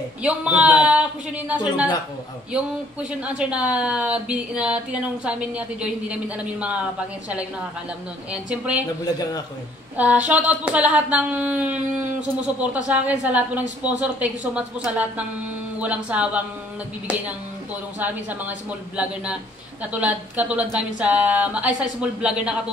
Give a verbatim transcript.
Yung mga question and answer na, yung question answer na, na tinanong sa amin ni Ate Joy, hindi namin alam yung mga pangit, siya lang yung nakakaalam nun. And siyempre, nabulagan ako eh. Uh, shout out po sa lahat ng sumusuporta sa akin, sa lahat po ng sponsor. Thank you so much po sa lahat ng walang sawang nagbibigay ng tulong sa amin, sa mga small vlogger na katulad katulad namin sa ay sa small vlogger na katulad